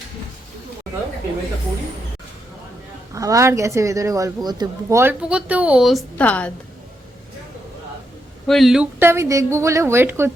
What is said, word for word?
আবার গেছে ভেতরে গল্প করতে, গল্প করতে ও ওস্তাদ। ওই লুকটা আমি দেখবো বলে ওয়েট করছি।